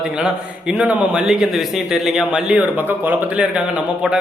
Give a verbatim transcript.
பார்த்தீங்கன்னா இன்னும் நம்ம மல்லிக்கு இந்த விஷயம் தெரியலைங்க. மல்லி ஒரு பக்கம் குழப்பத்திலே இருக்காங்க. நம்ம போட்டால்